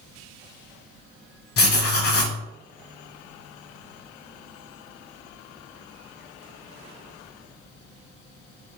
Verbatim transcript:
(no speech)